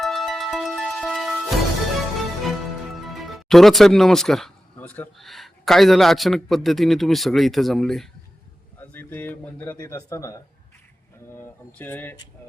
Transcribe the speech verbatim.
थोरात साहेब नमस्कार. नमस्कार. काय झालं अचानक पद्धतीने तुम्ही सगळे इथे जमले? आज इथे मंदिरात येत असताना आमचे